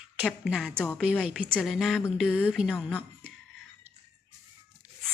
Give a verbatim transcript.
แคปหน้าจอไปไว้พิจารณาเบิ่งเด้อพี่น้องเนาะ